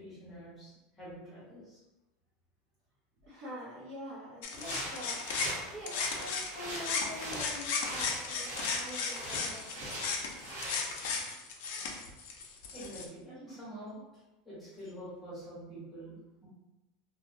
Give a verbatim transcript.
Navigation apps, habit trackers. Ha, yeah, it's like uh, yeah, I'm not Exactly. And somehow it still work for some people.